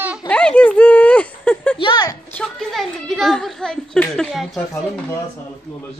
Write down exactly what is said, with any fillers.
Nergis'i? Ya çok güzeldi. Bir daha vursaydık keşke. Evet, şunu takalım daha sağlıklı olacak.